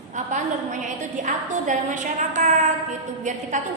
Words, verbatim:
apa normanya itu diatur dalam masyarakat gitu, biar kita tuh